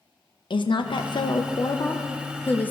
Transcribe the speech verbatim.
Is not that fellow Corva, who is